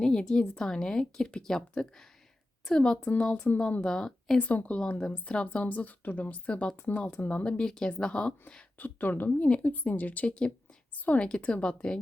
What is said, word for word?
yedi yedi tane kirpik yaptık. Tığ battının altından da en son kullandığımız trabzanımızı tutturduğumuz tığ battının altından da bir kez daha tutturdum. Yine üç zincir çekip sonraki tığ battıya